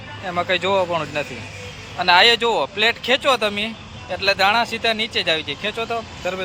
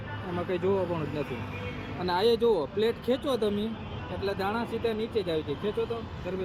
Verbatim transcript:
એમાં કંઈ જોવા પણ જ નથી. અને આ જુઓ પ્લેટ ખેંચો તમે એટલે ધાણા સીધા નીચે જ આવી જાય. ખેંચો તો